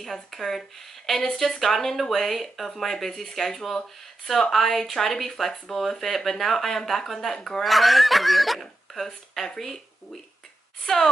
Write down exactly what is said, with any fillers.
has occurred, and it's just gotten in the way of my busy schedule, so I try to be flexible with it, but now I am back on that grind and we are gonna post every week. So